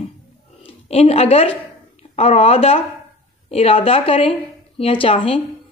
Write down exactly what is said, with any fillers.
इन अगर अरादा इरादा करें या चाहें